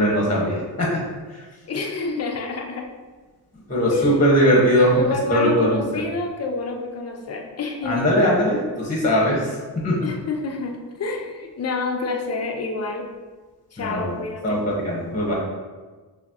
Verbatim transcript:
No sabía. Pero súper divertido. Qué Espero lo bueno conozcas. conocido, qué bueno por conocer. Ándale, ándale. Tú sí sabes. No, un placer, igual. Chao, No, estamos cuídate. platicando. Bye bye.